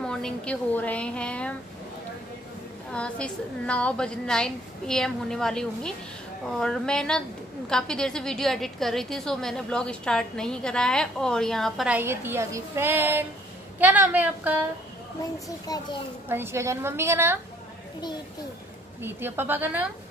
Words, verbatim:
Morning के हो रहे हैं नौ बजे नाइन ए एम होने वाली होंगी और मैं ना काफ़ी देर से वीडियो एडिट कर रही थी, सो मैंने ब्लॉग स्टार्ट नहीं करा है। और यहाँ पर आई है दिया की फ्रेंड। क्या नाम है आपका? वंशिका जैन। वंशिका जैन। मम्मी का नाम? प्रीति। प्रीति। और पापा का नाम?